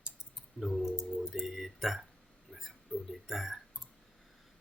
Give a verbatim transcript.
no data นะครับ no data